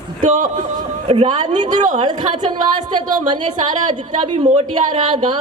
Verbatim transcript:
तो राजनीति रो हड़खाचन वास्ते तो मने सारा जितना भी मोटियारा गाँव